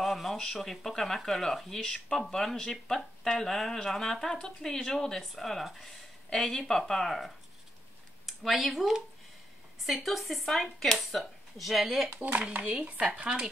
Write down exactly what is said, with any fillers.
Oh non, je ne saurais pas comment colorier. Je suis pas bonne, j'ai pas de talent. J'en entends tous les jours de ça, là. Ayez pas peur. Voyez-vous, c'est aussi simple que ça. J'allais oublier, ça prend des